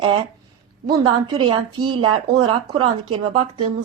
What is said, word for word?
e bundan türeyen fiiller olarak Kur'an-ı Kerim'e baktığımız